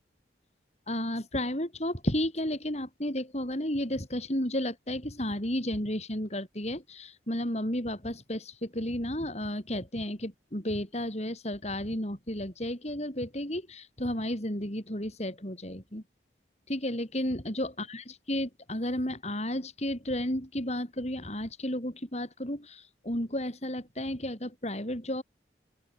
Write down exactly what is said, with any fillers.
Private job ठीक है, लेकिन आपने देखा होगा ना, ये डिस्कशन मुझे लगता है कि सारी जनरेशन करती है। मतलब मम्मी पापा स्पेसिफिकली ना अ, कहते हैं कि बेटा जो है सरकारी नौकरी लग जाएगी अगर बेटे की, तो हमारी जिंदगी थोड़ी सेट हो जाएगी। ठीक है, लेकिन जो आज के, अगर मैं आज के ट्रेंड की बात करूँ या आज के लोगों की बात करूँ, उनको ऐसा लगता है कि अगर प्राइवेट जॉब